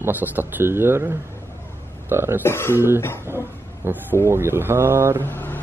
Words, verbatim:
Massa statyer. Där är en staty. En fågel här.